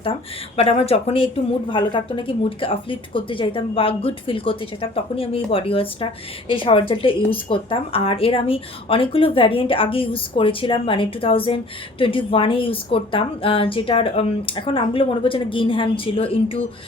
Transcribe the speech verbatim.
But আমার যখনই একটু মুড ভালো থাকতো নাকি মুডকে আপলিফ্ট করতে চাইতাম বা গুড ফিল করতে চাইতাম তখনই আমি এই বডি ওয়াশটা এই শাওয়ার জেলটা ইউজ করতাম। আর এর আমি অনেকগুলো ভ্যারিয়েন্ট আগে ইউজ করেছিলাম, মানে টু থাউজেন্ড টোয়েন্টি ওয়ানে ইউজ করতাম, যেটার এখন নামগুলো মনে পড়ছে না, গিনহ্যাম ছিল, ইন্টু